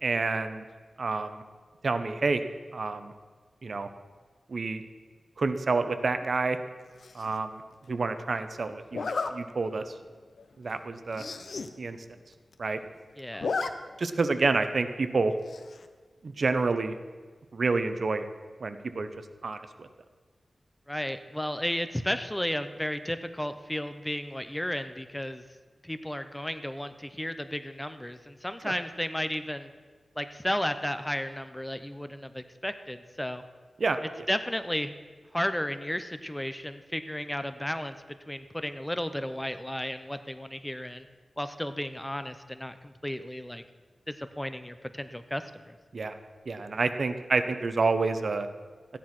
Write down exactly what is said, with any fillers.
and um, tell me, "Hey, um, you know, we couldn't sell it with that guy. Um, we want to try and sell it with you. You told us that was the the instance, right?" Yeah. Just because, again, I think people generally really enjoy when people are just honest with them. Right. Well, i- it's especially a very difficult field being what you're in because people are going to want to hear the bigger numbers. And sometimes they might even like sell at that higher number that you wouldn't have expected. So Yeah, it's definitely harder in your situation figuring out a balance between putting a little bit of white lie and what they want to hear in while still being honest and not completely like disappointing your potential customers. yeah, yeah. And I think I think there's always a